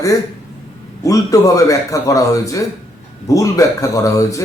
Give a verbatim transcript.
উল্টোভাবে ব্যাখ্যা করা হয়েছে, ভুল ব্যাখ্যা করা হয়েছে।